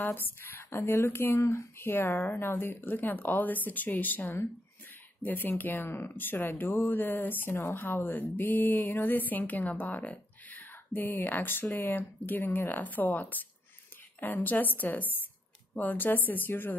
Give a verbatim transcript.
and they're looking here. Now they're looking at all the situation. They're thinking, should I do this? You know, how will it be? You know, they're thinking about it. They actually giving it a thought. And justice, well, justice usually